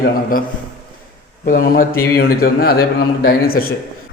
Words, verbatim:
കാണാം കേട്ടോ. ഇപ്പോൾ നമ്മൾ ടി വി യൂണിറ്റ് വന്ന് അതേപോലെ നമുക്ക് ഡൈനിങ് സെക്ഷൻ